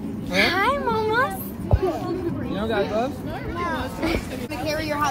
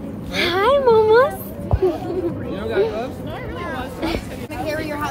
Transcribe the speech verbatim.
Hi, Mama. You don't got gloves?